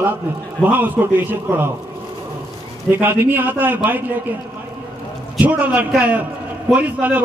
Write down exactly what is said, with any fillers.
वहां उसको ट्यूशन पढ़ाओ। एक आदमी आता है बाइक लेके, छोटा लड़का है, पुलिस वाले